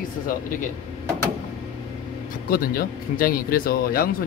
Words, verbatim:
있어서 이렇게 붙거든요. 굉장히. 그래서 양손이